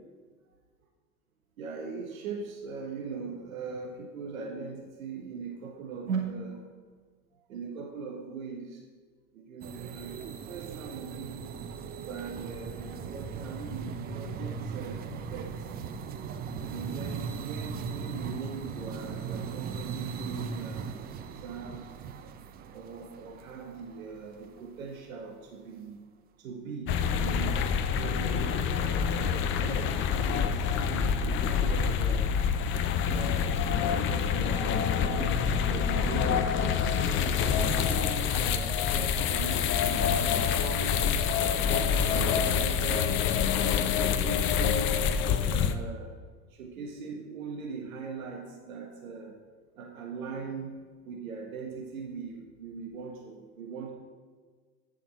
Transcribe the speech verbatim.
Yeah, it shapes, uh, you know, uh, people's identity in a couple of uh, in a couple of ways. You know, the, the first one would be by uh, what can be the audience uh, effect. You know, when when when the role you are you are somebody who uh, deserve or, or have the uh, the potential to be to be because of uh, because of uh, you know uh, because the the quality the quality of uh, showcasing only the highlights that uh, that align with the identity we, we, we want to we want